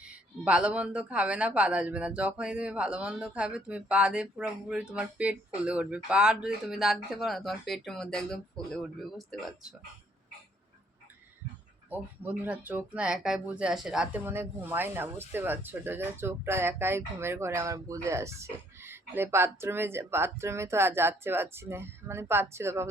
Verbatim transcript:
ভালো মন্দ খাবে না, পাদ আসবে না। যখনই তুমি ভালো মন্দ খাবে, তুমি পাদে পুরোপুরি তোমার পেট ফুলে উঠবে। পাদ যদি তুমি না দিতে পারো না, তোমার পেটের মধ্যে একদম ফুলে উঠবে, বুঝতে পারছো? ও বন্ধুরা, চোখ না একাই বুঝে আসে, রাতে মনে ঘুমাই না, বুঝতে পারছো? চোখটা একাই ঘুমের ঘরে আমার বুঝে আসছে। বাথরুমে বাথরুমে তো আর যাচ্ছে পাচ্ছি না, মানে পাচ্ছিল